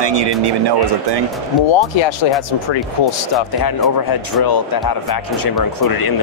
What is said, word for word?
thing you didn't even know was a thing? Milwaukee actually had some pretty cool stuff. They had an overhead drill that had a vacuum chamber included in the